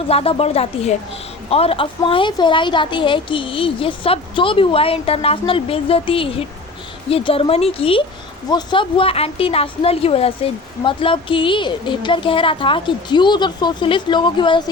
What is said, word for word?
ज़्यादा बढ़ जाती है और अफवाहें फैलाई जाती है कि ये सब जो भी हुआ है इंटरनेशनल बेइज्जती हिट ये जर्मनी की, वो सब हुआ एंटी नेशनल की वजह से। मतलब कि हिटलर कह रहा था कि ज्यूज़ और सोशलिस्ट लोगों की वजह से